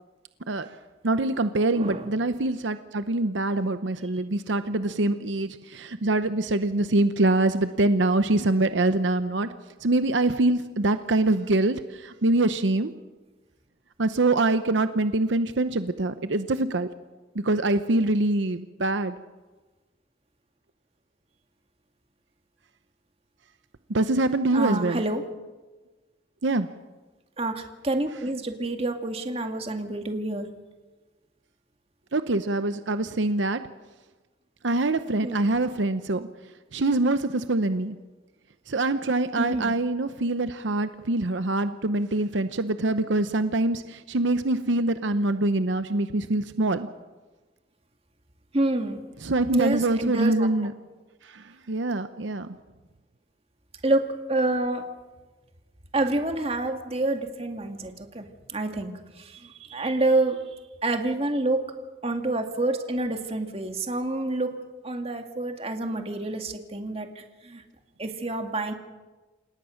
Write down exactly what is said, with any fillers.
uh, not really comparing, but then I feel start, start feeling bad about myself. Like we started at the same age, we started we studied in the same class, but then now she's somewhere else and I'm not. So maybe I feel that kind of guilt, maybe a shame, and so I cannot maintain friend- friendship with her. It is difficult because I feel really bad. Does this happen to you as Uh, well? hello. Yeah. Uh, can you please repeat your question? I was unable to hear. Okay, so I was I was saying that I had a friend. I have a friend. So she's more successful than me. So I'm trying. I I you know feel that hard. Feel her hard to maintain friendship with her because sometimes she makes me feel that I'm not doing enough. She makes me feel small. Hmm. So I think that is Yes, also it a does reason. happen. Yeah, yeah. Look, uh, everyone have their different mindsets. Okay, I think, and uh, everyone look onto efforts in a different way. Some look on the efforts as a materialistic thing that if you are buying